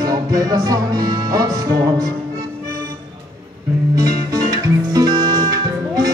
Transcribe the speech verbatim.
Don't play the song of storms.